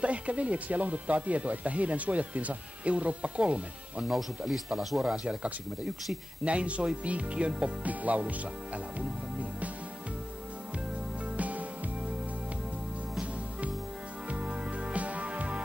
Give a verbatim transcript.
Mutta ehkä veljeksiä lohduttaa tieto, että heidän suojattinsa Eurooppa kolme on noussut listalla suoraan sijalle kaksikymmentäyksi. Näin soi Piikkiön poppi laulussa Älä unohda minua.